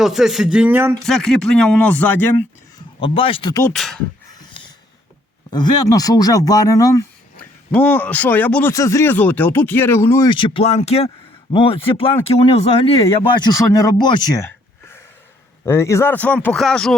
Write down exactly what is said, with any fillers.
Оце сидіння, це кріплення воно ззаді. От бачите, тут видно, що вже варено. Ну що, я буду це зрізувати. Отут є регулюючі планки. Ну, ці планки, вони взагалі, я бачу, що не робочі. І зараз вам покажу,